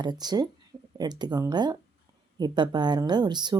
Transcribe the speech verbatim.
அரைச்சி எடுத்துக்கோங்க. இப்போ பாருங்கள், ஒரு சூ